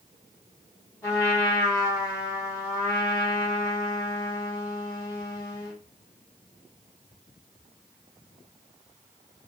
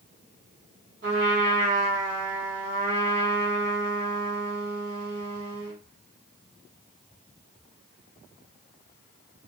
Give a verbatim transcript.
(no speech)